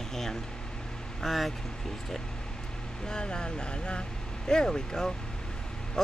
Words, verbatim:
hand. I confused it. La la la la. There we go.